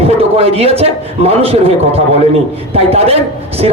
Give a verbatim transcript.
ছোট করে গিয়েছে, মানুষের হয়ে কথা বলেনি, তাই তাদের